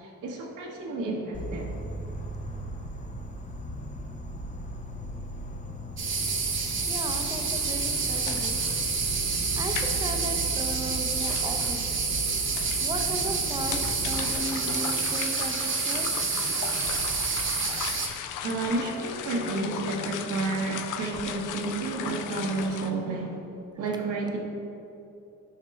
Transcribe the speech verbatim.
is surprisingly effective. Yeah, that's a great strategy. I should try that uh, more often. What kind of files uh, do you use to suggest first? Um, you should look for things that require creativity and problem solving, like writing